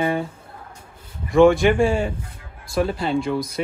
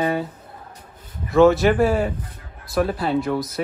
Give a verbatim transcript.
راجع به سال پنجاه و سه